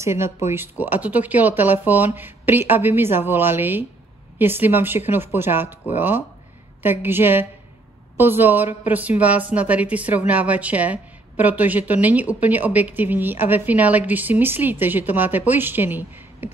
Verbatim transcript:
sjednat pojistku. A toto chtělo telefon, prý aby mi zavolali, jestli mám všechno v pořádku, jo. Takže pozor, prosím vás, na tady ty srovnávače, protože to není úplně objektivní a ve finále, když si myslíte, že to máte pojištěný,